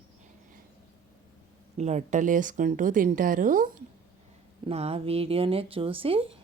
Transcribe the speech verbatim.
లొట్టలు వేసుకుంటూ తింటారు. నా వీడియోనే చూసి